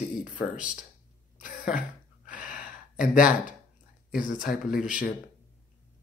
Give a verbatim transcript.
to eat first. And that is the type of leadership